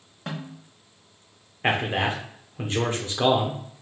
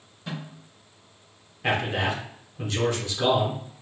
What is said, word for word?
After that, when George was gone